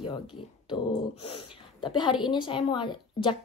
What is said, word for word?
yogi gitu. Tapi hari ini saya mau ajak